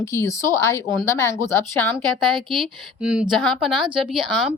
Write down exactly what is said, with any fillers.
की सो आई own the mangoes. अब श्याम कहता है कि जहाँ पना जब ये आम